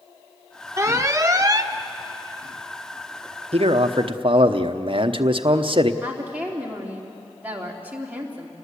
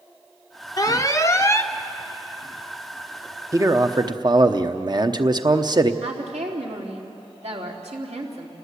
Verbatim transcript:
Peter offered to follow the young man to his home city.